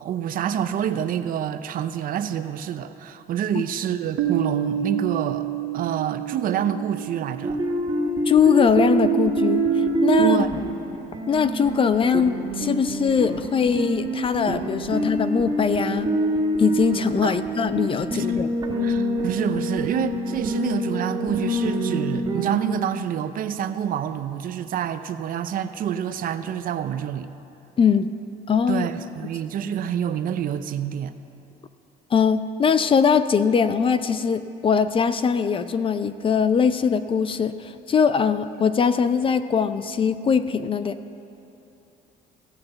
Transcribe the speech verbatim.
武侠小说里的那个场景啊，那其实不是的。我这里是古龙那个呃诸葛亮的故居来着。诸葛亮的故居，那那诸葛亮是不是会他的，比如说他的墓碑啊，已经成了一个旅游景点？不是不是，因为这里是那个诸葛亮故居，是指你知道那个当时刘备三顾茅庐，就是在诸葛亮现在住的这个山，就是在我们这里。嗯，哦，对，所以就是一个很有名的旅游景点。哦，那说到景点的话，其实我的家乡也有这么一个类似的故事。就嗯，我家乡是在广西桂平那边，